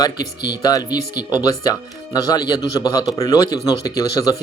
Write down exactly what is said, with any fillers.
Харківській та Львівській областях. На жаль, є дуже багато прильотів, знову ж таки, лише з офіційних